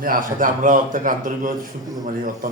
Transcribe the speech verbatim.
আসাতে আমরা অত্যন্ত আন্তরিক মানে